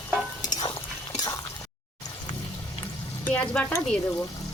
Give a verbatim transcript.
পেঁয়াজ বাটা দিয়ে দেবো।